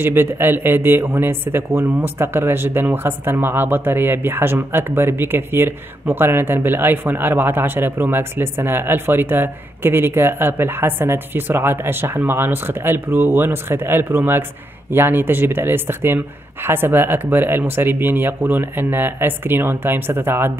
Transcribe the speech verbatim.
تجربة الأداء هنا ستكون مستقرة جدا، وخاصة مع بطارية بحجم أكبر بكثير مقارنة بالآيفون أربعة عشر برو ماكس للسنة الفارطة. كذلك أبل حسنت في سرعة الشحن مع نسخة البرو ونسخة البرو ماكس، يعني تجربة الاستخدام حسب أكبر المسربين يقولون أن السكرين اون تايم ستتعدى